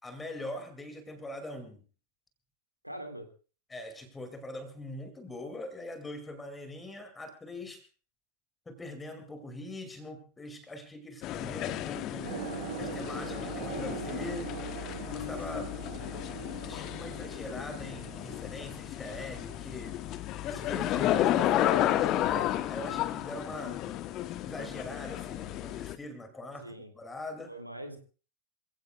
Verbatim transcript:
a melhor desde a temporada um. Caramba. É, tipo, a temporada um foi muito boa, e aí a dois foi maneirinha, a três foi perdendo um pouco o ritmo, eles, acho que eles se perderam as temáticas que tem que trazer, mas estava uma exagerada em referência, easter egg, que eu acho que deram uma exagerada assim, na terceira, na quarta temporada. Foi mais